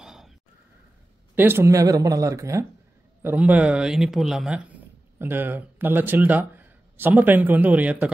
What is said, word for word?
Taste உண்மையாகவே ரொம்ப நல்லா இருக்குங்க. ரொம்ப இனிப்பும் இல்லாமல் அந்த நல்லா சில்டாக சம்மர் டைமுக்கு வந்து ஒரு ஏற்ற